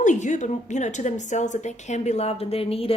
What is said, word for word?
only you, but, you know, to themselves, that they can be loved and they're needed.